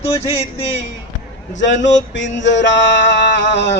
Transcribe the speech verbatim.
तुझी ती जणू पिंजरा